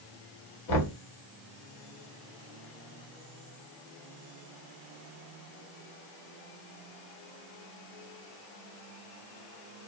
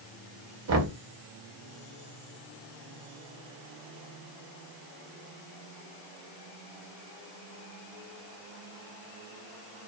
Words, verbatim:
(no speech)